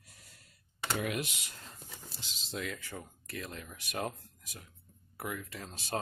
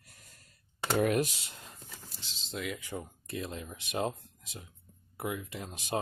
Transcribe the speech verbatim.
there is, this is the actual gear lever itself. There's a groove down the side.